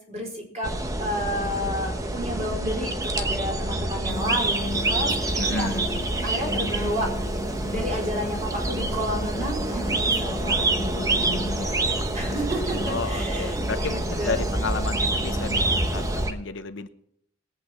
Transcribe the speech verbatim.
bersikap, eee, punya boundary kepada teman-teman yang lain, terus ketika akhirnya terbawa dari ajarannya papaku di kolam renang. Oh, berarti dari pengalaman itu bisa bikin Kakak menjadi lebih